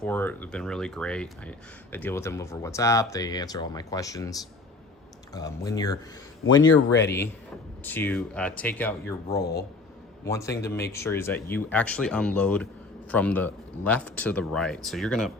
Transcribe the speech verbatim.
support have been really great. I, I deal with them over WhatsApp. They answer all my questions. Um, when you're when you're ready to uh, take out your roll, one thing to make sure is that you actually unload from the left to the right. So you're gonna